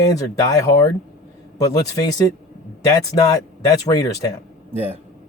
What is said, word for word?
fans are diehard, but let's face it, that's not that's Raiders town. Yeah.